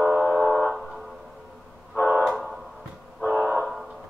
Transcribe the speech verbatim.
(no speech)